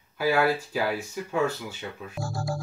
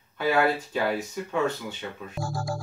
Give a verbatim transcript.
Hayalet Hikayesi Personal Shopper.